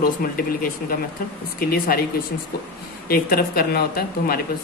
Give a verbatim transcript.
cross multiplication का method, उसके लिए सारे इक्वेशंस को एक तरफ करना होता है, तो हमारे पास